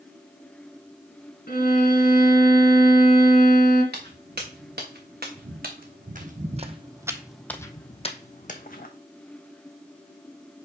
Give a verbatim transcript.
(no speech)